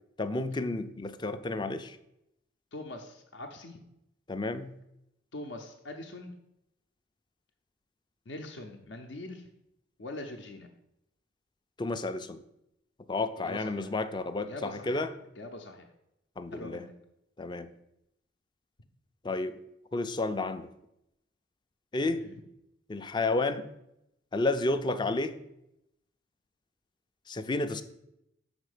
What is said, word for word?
طب ممكن الاختيار التاني معلش؟ توماس عبسي، تمام. توماس اديسون، نيلسون مانديل، ولا جورجينا؟ توماس اديسون. اتوقع إجابة يعني صحيحة. مصباح الكهربائي، إجابة صح صحيحة. كده؟ إجابة صحيحة. الحمد حلوة لله. منك. تمام. طيب خد السؤال ده عندك. ايه مم. الحيوان الذي يطلق عليه سفينة